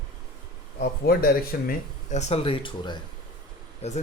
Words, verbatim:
Upward direction में accelerate हो रहा है।